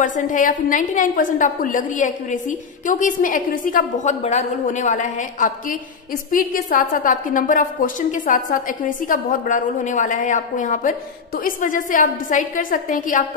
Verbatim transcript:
Percent है या फिर निन्यानवे परसेंट आपको लग रही है एक्यूरेसी, क्योंकि इसमें एक्यूरेसी का बहुत बड़ा रोल होने वाला है। आपके स्पीड के साथ साथ आपके नंबर ऑफ क्वेश्चन के साथ साथ एक्यूरेसी का बहुत बड़ा रोल होने वाला है आपको यहाँ पर। तो इस वजह से आप डिसाइड कर सकते हैं कि आप